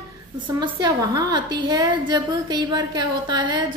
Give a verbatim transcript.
समस्या वहां आती है जब कई बार क्या होता है,